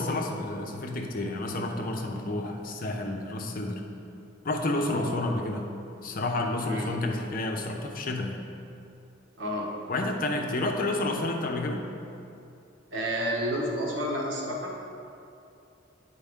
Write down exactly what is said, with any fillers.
مصر سافرت كتير، يعني مثلا رحت مرسى مطروح، الساحل، راس سدر، رحت الاقصر واسوان قبل كده. الصراحه الاقصر واسوان كانت حكايه، بس رحتها في الشتاء يعني. اه. وحتت تانية كتير. رحت الاقصر واسوان انت قبل كده؟ آه، الأقصر وأسوان لا الصراحة.